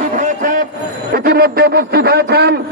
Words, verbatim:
ইতিমধ্যে উপস্থিত হয়েছেন